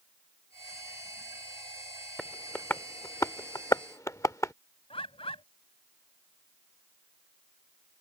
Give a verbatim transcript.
(no speech)